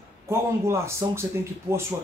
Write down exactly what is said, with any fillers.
Qual a angulação que você tem que pôr a sua